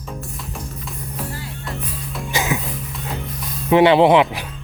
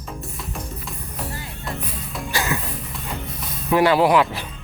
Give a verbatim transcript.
มือหน้าบ่ฮอด